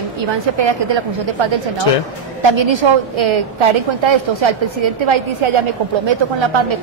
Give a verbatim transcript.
Iván Cepeda, que es de la Comisión de Paz del Senado, sí, también hizo eh, caer en cuenta esto. O sea, el presidente va y dice allá, me comprometo con la paz, me